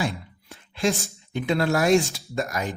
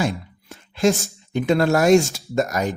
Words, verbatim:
His internalized the idea